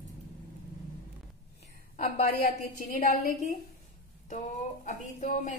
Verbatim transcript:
अब बारी आती है चीनी डालने की। तो अभी तो मैं